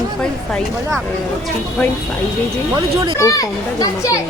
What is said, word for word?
three point five three point ফাইভে যে ওই ফর্মটা জমা করে